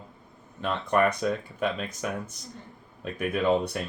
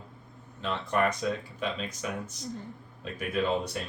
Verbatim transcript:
not classic, if that makes sense. Mm-hmm. Like, they did all the same